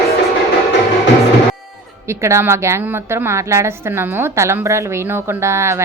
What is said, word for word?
ఇక్కడ మా గ్యాంగ్ మొత్తం మాట్లాడేస్తున్నాము. తలంబ్రాలు వేయనోకుండా